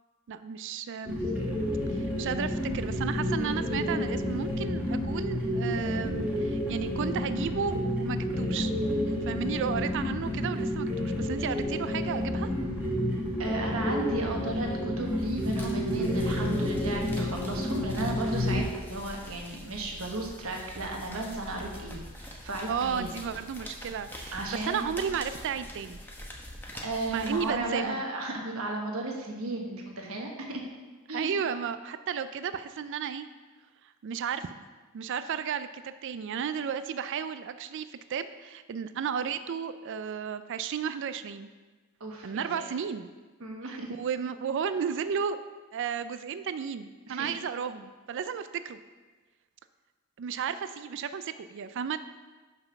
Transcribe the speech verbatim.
لأ مش مش قادرة أفتكر، بس أنا حاسة إن أنا سمعت عن الاسم، ممكن أكون آمم، يعني كنت هاجيبه وما جبتوش، فاهماني؟ اللي هو قريت عنه كده ولسه ما جبتوش، بس أنتِ قريتِ له حاجة أجيبها؟ آآ أنا عندي آه تلات كُتب ليه منهم اتنين الحمد لله عرفت أخلّصهم، لإن أنا برضه ساعات اللي هو يعني مش بlose track لأ أنا بانسى أنا قريت إيه، فاعيد آه، دي تاني برضه مشكلة، بس أنا عشان عمري ما عرفت أعيد تاني، مع آآ ما إني هو أنا بانساهم. بقى بيبقى على مدار السنين أنتِ متخيلة؟ أيوه، ما حتى لو كده باحس إن أنا إيه، مش عارفة، مش عارفة أرجع للكتاب تاني، يعني أنا دلوقتي باحاول actually في كتاب إن أنا قريته آآ في عشرين واحد وعشرين أوف! من أربع إزاي؟ سنين إمم. وم وهو نزل له آآ جزئين تانيين، فأنا عايزة أقراهم، فلازم أفتكره. مش عارفة أسيب مش عارفة أمسكه، يعني فاهمة؟